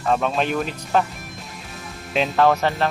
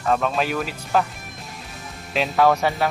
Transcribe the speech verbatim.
habang may units pa. ten thousand lang